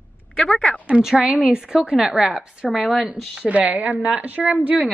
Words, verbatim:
good workout. I'm trying these coconut wraps for my lunch today. I'm not sure I'm doing